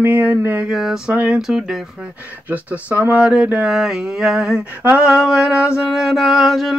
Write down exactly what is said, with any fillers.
Me a nigga, something too different, just to somebody die. Oh, when I said that,